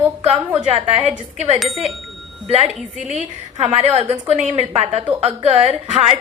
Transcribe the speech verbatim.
वो कम हो जाता है, जिसकी वजह से ब्लड इजीली हमारे ऑर्गन्स को नहीं मिल पाता। तो अगर हार्ट